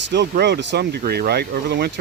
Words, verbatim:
Still grow to some degree, right, over the winter?